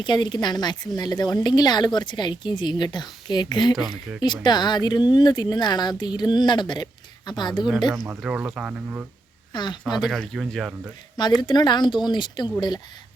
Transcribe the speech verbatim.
കഴിക്കാതിരിക്കുന്നതാണ് maximum നല്ലത്. ഉണ്ടെങ്കിൽ ആൾ കുറച്ച് കഴിക്കുകയും ചെയ്യും കേട്ടോ. കേക്ക് ഇഷ്ടം അതിരുന്ന് തിന്നുന്നതാണ്, അത് ഇരുന്നടം വരെ. അപ്പം അതുകൊണ്ട് മധുരമുള്ള സാധനങ്ങൾ ആ മധുരത്തിനോടാണ് തോന്നുന്നു ഇഷ്ടം കൂടുതൽ.